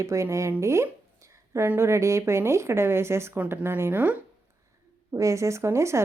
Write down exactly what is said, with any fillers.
అయిపోయినాయండి. రెండు రెడీ అయిపోయినాయి. ఇక్కడ వేసేసుకుంటున్నా నేను. వేసేసుకొని